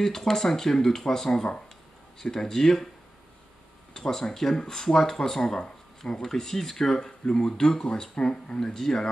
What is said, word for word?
et trois cinquièmes de trois cent vingt, c'est-à-dire trois cinquièmes fois trois cent vingt. On précise que le mot deux correspond, on a dit, à la